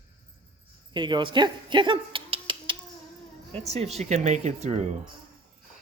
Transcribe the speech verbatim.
Here he goes. Here, here, come. Let's see if she can make it through.